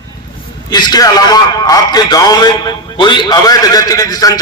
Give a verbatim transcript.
इसके अलावा आपके गांव में कोई अवैध गतिविधि